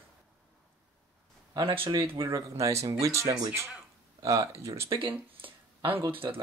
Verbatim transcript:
And actually it will recognize in which language uh, you're speaking and go to that language.